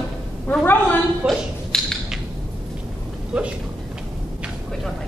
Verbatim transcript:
We're rolling. Push. Push. Quit jumping.